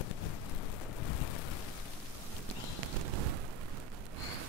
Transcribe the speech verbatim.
(no speech)